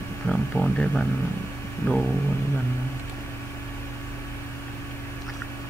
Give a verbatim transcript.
pelan-pelan deh ban, đồ này ban